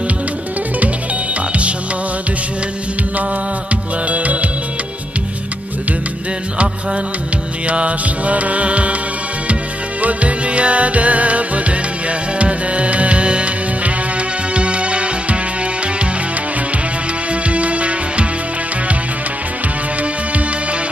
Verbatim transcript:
Başıma düşen akları, gözümden akan yaşları, bu dünyada, bu dünyada